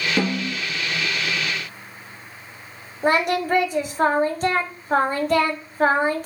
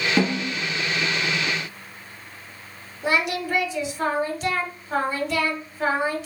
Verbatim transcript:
London Bridge is falling down, falling down, falling down.